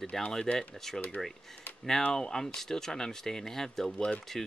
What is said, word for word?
to download that. That's really great. Now I'm still trying to understand. They have the Web two